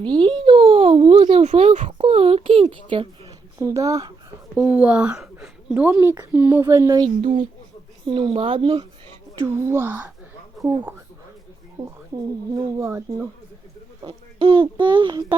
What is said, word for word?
Відео буде вже скоро кінчиться. Куда? Уа. Домик, може, найду. Ну ладно. Уа. Ух. Ух. Ну ладно.